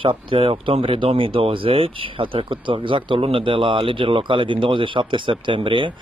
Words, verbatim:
șapte octombrie două mii douăzeci, a trecut exact o lună de la alegerile locale din douăzeci și șapte septembrie.